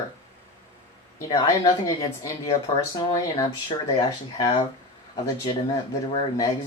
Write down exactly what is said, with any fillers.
You know, I have nothing against India personally, and I'm sure they actually have a legitimate literary magazine.